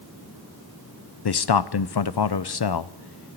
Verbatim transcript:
They stopped in front of Otto's cell.